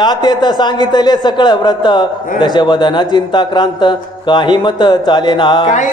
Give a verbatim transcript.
यातेत सांगितले सकळ व्रत दशवदन चिंताक्रांत काही मत चालेना।